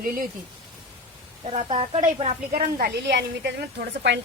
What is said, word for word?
लिहिली होती. तर आता कढई पण आपली गरम झालेली आणि मी त्याच्यामध्ये थोडंसं पाणी